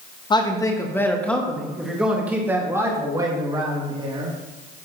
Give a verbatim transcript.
I can think of better company if you're going to keep that rifle waving around in the air.